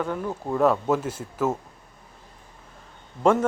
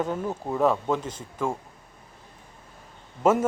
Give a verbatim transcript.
ಕೂಡ ಬಂಧಿಸಿತ್ತು. ಬಂಧನ